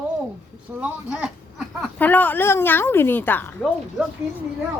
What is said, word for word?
โอ้สลอแท้ทะเลาะเรื่องหยังดินี่ตาโยเรื่องกินนี่แล้ว